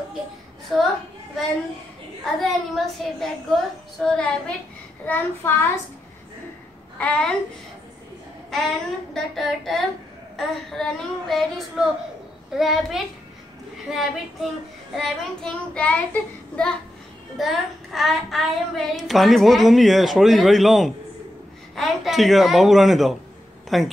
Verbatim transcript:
Okay, so when other animals hit that goal, so rabbit run fast and and the turtle uh, running very slow. Rabbit rabbit think rabbit think that the the I I am very fast. कहानी बहुत लंबी है, story very long. ठीक है बाबू रहने दो.